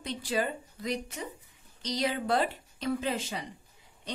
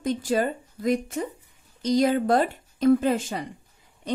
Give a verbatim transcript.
picture with earbud impression.